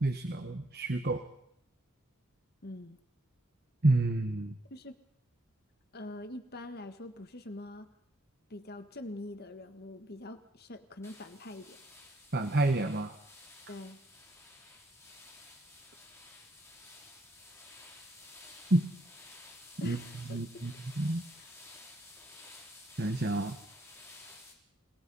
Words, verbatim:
历史人物，虚构。嗯嗯，就是呃，一般来说不是什么比较正义的人物，比较是可能反派一点。反派一点吗？对。嗯，想一想啊。